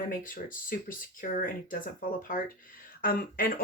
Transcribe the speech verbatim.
I make sure it's super secure and it doesn't fall apart. Um, and